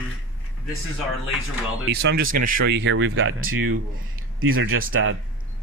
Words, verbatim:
This is our laser welder. So I'm just going to show you here. We've got okay. two. These are just uh,